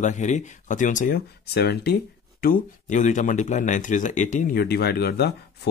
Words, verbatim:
गर्दाखेरि कति हुन्छ यो सेभेन्टी टू यो दुईटा मल्टिप्लाई नाइन थ्री जा एटीन यो डिवाइड गर्दा